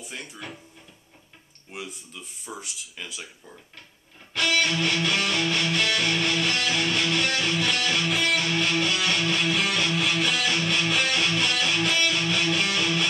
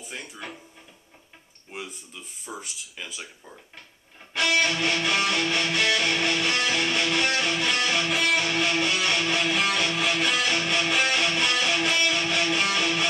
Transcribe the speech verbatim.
thing through with the first and second part.